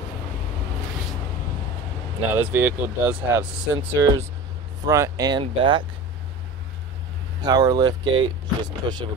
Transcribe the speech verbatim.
Now this vehicle does have sensors front and back, power lift gate, just push of a